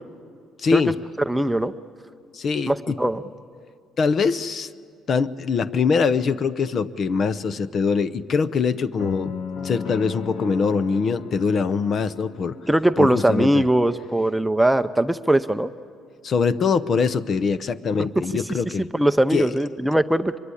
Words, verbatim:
Creo que es por Sí, ser niño, ¿no? Más sí, que y todo. tal vez tan la primera vez yo creo que es lo que más, o sea, te duele, y creo que el hecho como ser tal vez un poco menor o niño te duele aún más, ¿no? Por Creo que por por los justamente amigos, por el lugar, tal vez por eso, ¿no? sobre todo por eso te diría exactamente. Sí, Yo sí, creo sí, sí, que por los amigos, ¿eh? que Yo me acuerdo